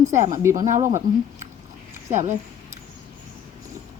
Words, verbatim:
แสบอ่ะบีบมะนาวลงแบบแสบเลย